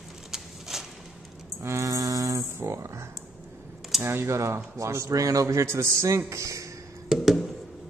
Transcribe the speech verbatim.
And four. Now you gotta wash. So let's bring it over here to the sink.